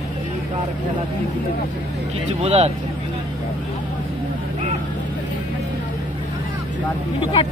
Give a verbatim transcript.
কিছু বোঝা যাচ্ছে।